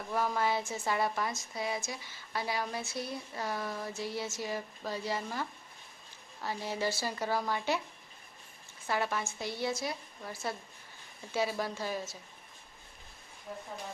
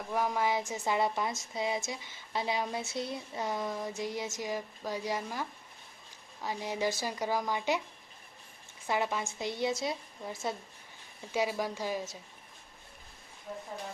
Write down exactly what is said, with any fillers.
વાગવામાં આવ્યા છે સાડા પાંચ થયા છે અને અમે છીએ જઈએ છીએ બજારમાં અને દર્શન કરવા માટે. સાડા પાંચ થઈ ગયા છે. વરસાદ અત્યારે બંધ થયો છે.